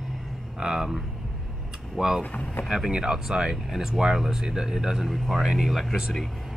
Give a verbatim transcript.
um, while having it outside, and it's wireless. It, it doesn't require any electricity.